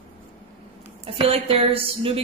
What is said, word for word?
I feel like there's newbie